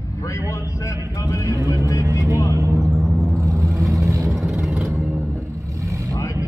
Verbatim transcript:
three one seven coming in with fifty-one.